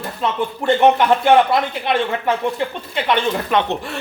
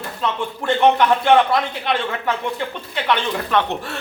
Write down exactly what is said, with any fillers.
घटना को, पूरे गांव का हत्यारा प्राणी के कारण घटना को, उसके पुत्र के कारण घटना को